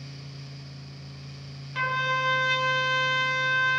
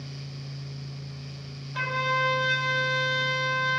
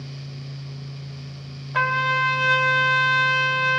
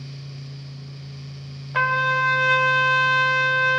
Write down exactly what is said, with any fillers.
(no speech)